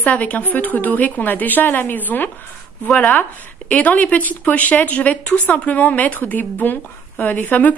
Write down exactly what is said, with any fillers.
ça avec un feutre doré qu'on a déjà à la maison. Voilà. Et dans les petites pochettes, je vais tout simplement mettre des bons, euh, les fameux